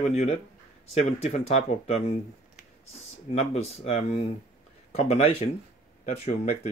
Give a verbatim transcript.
seven unit, seven different type of um, numbers um, combination that should make the